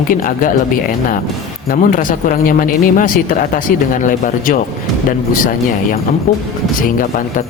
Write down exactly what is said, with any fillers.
mungkin agak lebih enak. Namun rasa kurang nyaman ini masih teratasi dengan lebar jok dan busanya yang empuk sehingga pantat